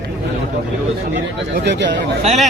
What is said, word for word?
okay okay